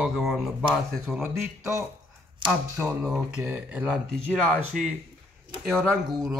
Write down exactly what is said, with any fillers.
Pokémon base sono Ditto, Absol che è l'antigiraci e Oranguro